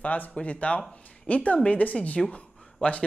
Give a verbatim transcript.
fácil, coisa e tal. E também decidiu, eu acho que